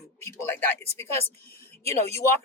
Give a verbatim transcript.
people like that. It's because, you know, you walk